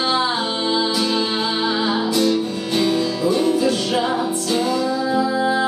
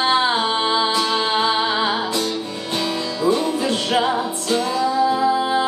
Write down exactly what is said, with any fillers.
удержаться.